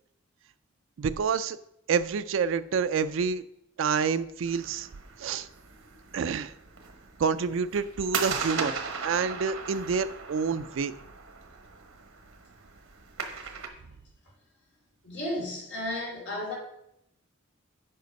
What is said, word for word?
because every character every time feels contributed to the humor and uh, in their own way. Yes, and another